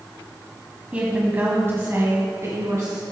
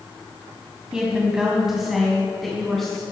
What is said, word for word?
He had been going to say that you were